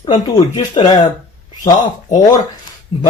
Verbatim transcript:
परंतु जिस तरह साफ और